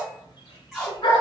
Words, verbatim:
(no speech)